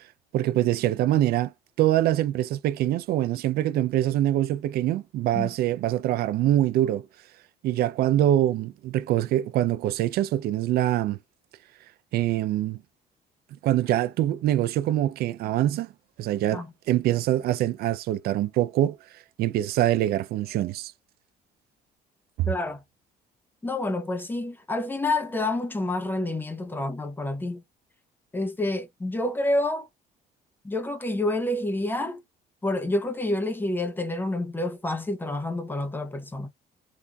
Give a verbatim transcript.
porque pues de cierta manera todas las empresas pequeñas, o bueno, siempre que tu empresa es un negocio pequeño, vas, a- vas a trabajar muy duro. Y ya cuando, recoge, cuando cosechas o tienes la, em, cuando ya tu negocio como que avanza, pues ahí ya Ah, empiezas a, a sen- a soltar un poco y empiezas a delegar funciones. claro. No, bueno, pues sí, al final te da mucho más rendimiento trabajar para ti. Este, yo creo, yo creo que yo elegiría, por, yo creo que yo elegiría el tener un empleo fácil trabajando para otra persona.